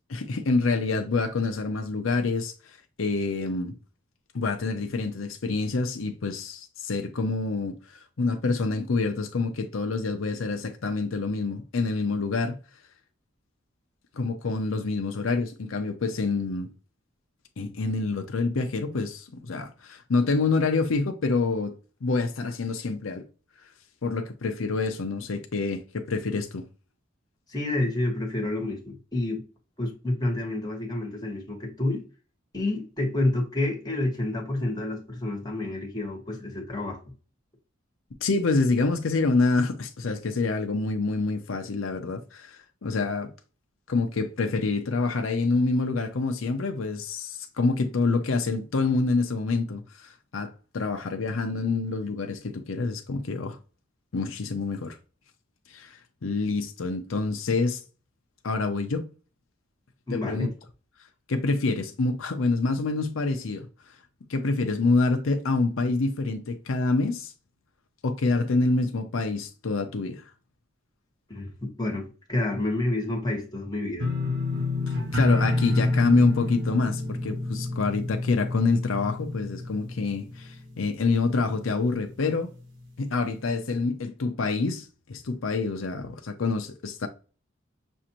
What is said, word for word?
En realidad voy a conocer más lugares, em, voy a tener diferentes experiencias y pues ser como una persona encubierta es como que todos los días voy a hacer exactamente lo mismo, en el mismo lugar, como con los mismos horarios. En cambio, pues en, en, en el otro del viajero, pues, o sea, no tengo un horario fijo, pero voy a estar haciendo siempre algo. Por lo que prefiero eso, no sé qué, qué prefieres tú. Sí, de hecho yo prefiero lo mismo. Y pues mi planteamiento básicamente es el mismo que tuyo. Y te cuento que el ochenta por ciento de las personas también eligió pues ese trabajo. Sí, pues es- digamos que sería una, o sea, es que sería algo muy, muy, muy fácil, la verdad. O sea, como que preferir trabajar ahí en un mismo lugar como siempre, pues como que todo lo que hace todo el mundo en este momento, a trabajar viajando en los lugares que tú quieras, es como que, oh, muchísimo mejor. Listo, entonces, ahora voy yo. Te Vale. pregunto, ¿qué prefieres? Mu- Bueno, es más o menos parecido. ¿Qué prefieres, mudarte a un país diferente cada mes o quedarte en el mismo país toda tu vida? Bueno, quedarme en mi mismo país toda mi vida. Claro, aquí ya cambia un poquito más, porque pues ahorita que era con el trabajo, pues es como que eh, el mismo trabajo te aburre, pero ahorita es el, el- tu país, es tu país, o sea, vas a conocer, está,